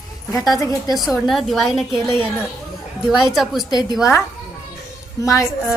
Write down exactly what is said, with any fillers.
घटाचं घेते सोनं दिवाळीनं केलं येणं दिवाळीचा पुसते दिवा माय